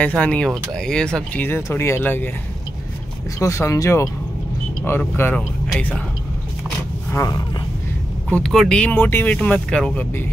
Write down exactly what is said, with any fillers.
ऐसा नहीं होता है, ये सब चीज़ें थोड़ी अलग है, इसको समझो और करो ऐसा। हाँ, खुद को डीमोटिवेट मत करो कभी।